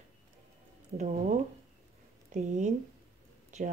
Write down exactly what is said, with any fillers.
दो तीन